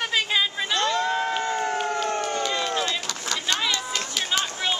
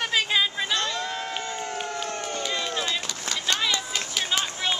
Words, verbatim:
A big hand for Naya. And Naya, since you're not real